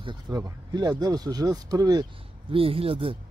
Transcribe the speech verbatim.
Kako treba. hiljadu devetsto šezdeset prve. dvije hiljade